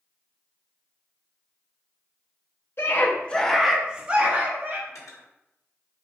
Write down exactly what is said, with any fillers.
(no speech)